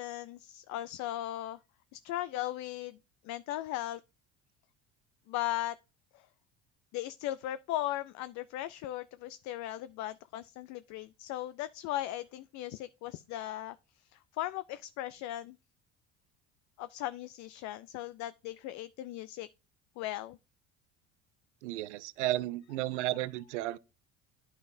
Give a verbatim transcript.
Students also struggle with mental health, but they still perform under pressure to stay relevant, to constantly breathe. So that's why I think music was the form of expression of some musicians, so that they create the music well. Yes, and no matter the genre,